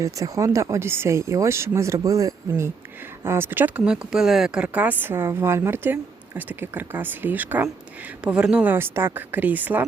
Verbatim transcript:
Це Honda Odyssey. І ось що ми зробили в ній. Спочатку ми купили каркас в Вальмарті. Ось такий каркас ліжка. Повернули ось так крісла.